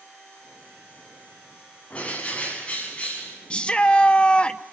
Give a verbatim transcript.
Shit!